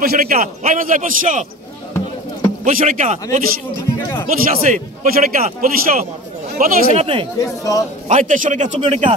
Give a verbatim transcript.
Pojď Šureka, Lajman, pojď šo! Pojď Šureka, pojď asi, pojď Šureka, pojď to! Potom se napne! Ale teď Šureka, co byl Šureka?